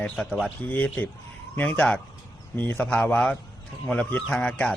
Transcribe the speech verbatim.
ในศตวรรษที่ยี่สิบเนื่องจากมีสภาวะมลพิษทางอากาศ